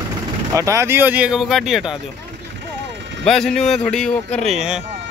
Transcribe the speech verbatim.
हटा दियो जी, एक वो गाड़ी हटा दो बस, न्यू थोड़ी वो कर रहे हैं।